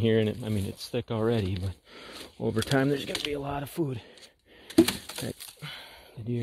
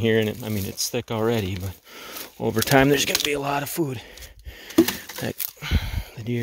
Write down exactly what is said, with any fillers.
here, and it, I mean, it's thick already, but over time there's going to be a lot of food that the deer